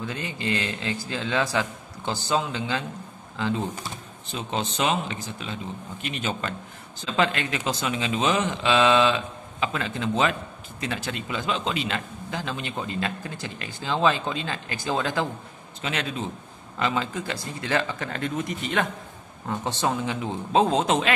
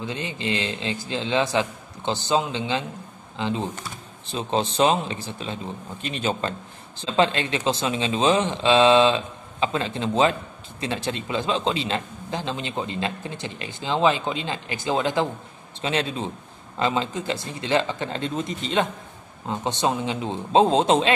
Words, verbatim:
Tadi okay, X dia adalah kosong dengan uh, dua. So kosong lagi satu lah dua. Okey, ni jawapan. So dapat X dia kosong dengan dua, uh, apa nak kena buat? Kita nak cari pula, sebab koordinat dah namanya koordinat, kena cari X dengan Y koordinat. X dia awak dah tahu. Sekarang ni ada dua. Uh, maka kat sini kita lihat akan ada dua titik lah. Uh, kosong dengan dua. Baru-baru tahu X.